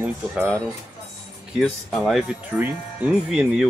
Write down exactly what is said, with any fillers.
muito raro. Kiss Alive tree, Invinil.